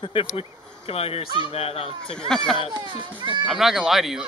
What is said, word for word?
if we come out here and see Matt, I'll take a snap. I'm not gonna lie to you.